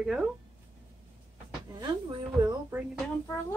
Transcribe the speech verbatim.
we go. And we will bring it down for a look.